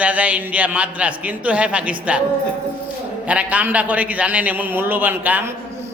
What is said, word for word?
যায় ইন্ডিয়া মাদ্রাস কিন্তু হ্যাঁ পাকিস্তান। এরা কামটা করে কি জানেন? এমন মূল্যবান কাম